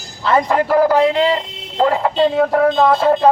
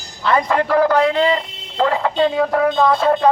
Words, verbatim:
আইন শৃঙ্খলা বাহিনী পরিস্থিতি নিয়ন্ত্রণে না আসার